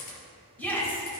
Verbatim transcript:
Yes!